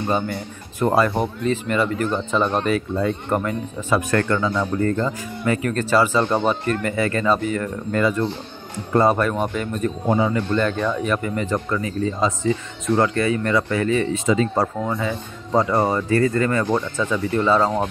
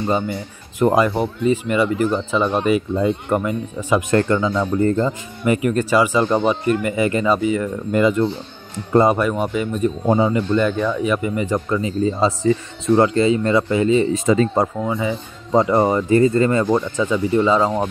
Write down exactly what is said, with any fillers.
मैं। सो I hope please मेरा video को अच्छा लगा तो एक लाइक कमेंट सब्सक्राइब करना ना भूलिएगा। मैं क्योंकि चार साल का बाद फिर मैं अगेन अभी मेरा जो क्लब है वहाँ पे मुझे ओनर ने बुलाया गया, यहाँ पे मैं जॉब करने के लिए आज से सूरत के। ये मेरा पहले स्टार्टिंग परफॉर्मेंस है, बट धीरे धीरे मैं बहुत अच्छा अच्छा वीडियो ला रहा हूँ।